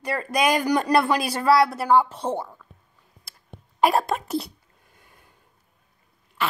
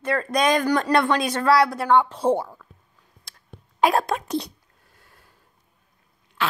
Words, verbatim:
They're, they have enough money to survive, but they're not poor. I got putty. Ah.